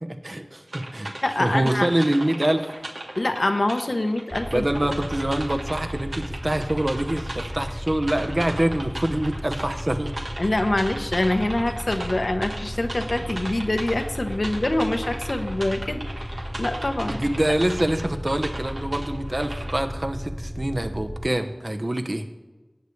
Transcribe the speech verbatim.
لا ووصل انا. لل ألف. لا ما هوصل للمية ألف. بدل ما انا كنت زمان بنصحك ان انت تفتحي شغل وتيجي فتحت الشغل، لا ارجعي تاني وخدي ال مية ألف احسن لك. لا معلش، انا هنا هكسب، انا في الشركة بتاعتي الجديدة دي اكسب بالدرهم مش هكسب كده. لا طبعا. ده لسه لسه كنت هقول لك الكلام ده برضه. ال مية ألف بعد خمس ست سنين هيبقوا بكام؟ هيجيبوا لك ايه؟